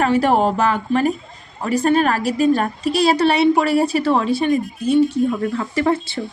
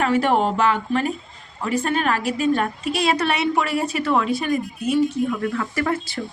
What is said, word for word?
তা আমি তো অবাক, মানে অডিশনের আগের দিন রাত থেকেই এত লাইন পড়ে গেছে, তো অডিশনের দিন কি হবে ভাবতে পারছো?